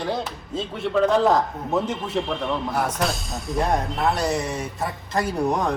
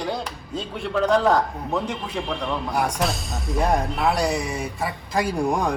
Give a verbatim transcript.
ನೀ ಖುಷಿ ಪಡೋದಲ್ಲ, ಮಂದಿ ಖುಷಿ ಪಡ್ತಾರ. ಸರ್ ಈಗ ನಾಳೆ ಕರೆಕ್ಟಾಗಿ ನೀವು